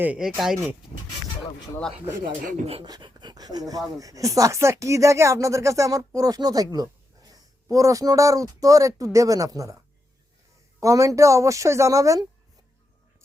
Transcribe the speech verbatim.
এ কাহিনী চাচা কি দেখে আপনাদের কাছে আমার প্রশ্ন থাকলো, প্রশ্নটার উত্তর একটু দেবেন আপনারা, কমেন্টে অবশ্যই জানাবেন।